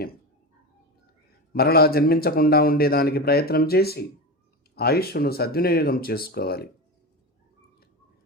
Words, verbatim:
మరలా జన్మించకుండా ఉండేదానికి ప్రయత్నం చేసి ఆయుష్ను సద్వినియోగం చేసుకోవాలి.